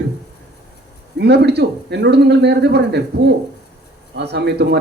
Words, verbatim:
ഇന്നാ പിടിച്ചോ, എന്നോട് നിങ്ങൾ നേരത്തെ പറയണ്ടേ, പോ. ആ സമയത്ത്